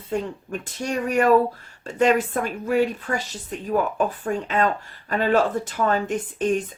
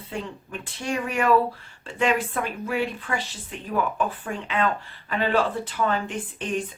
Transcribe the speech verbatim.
think material, but there is something really precious that you are offering out, and a lot of the time this is